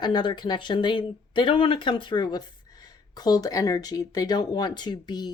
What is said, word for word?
another connection. They they don't want to come through with cold energy. They don't want to be